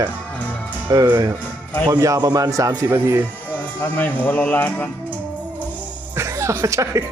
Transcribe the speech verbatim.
เออความยาวประมาณสามสิบนาทีทำไมหัวเราล้านวะใช่